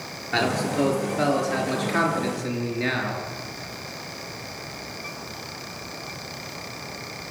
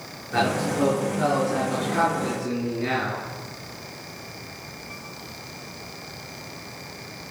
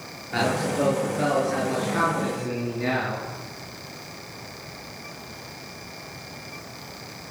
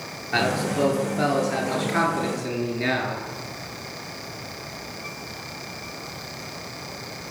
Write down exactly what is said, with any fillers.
I don't suppose the fellows have much confidence in me now.